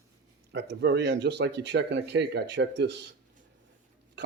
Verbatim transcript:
at the very end, just like you check in a cake, I check this